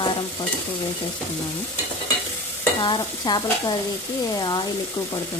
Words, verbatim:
కారం పసుపు వేసేస్తున్నాము. కారం చేపల కర్రీకి ఆయిల్ ఎక్కువ పడుతుంది.